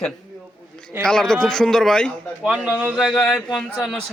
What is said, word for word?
Colour তো খুব সুন্দর ভাই। অন্য জায়গায় পঞ্চান্ন